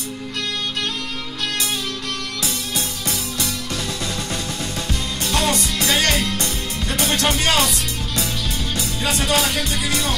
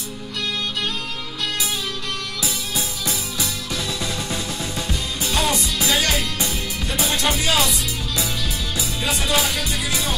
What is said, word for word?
Vamos, Yayay, esto es mucha ambiance. Gracias a toda la gente que vino.